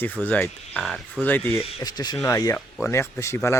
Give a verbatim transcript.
ফুজাইত আর ফুজাইতে স্টেশনে আইয়া অনেক বেশি ভালো